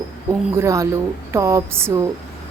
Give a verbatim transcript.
ఉంగరాలు, టాప్స్,